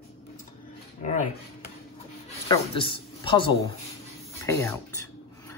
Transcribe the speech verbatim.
All right, start with this puzzle payout.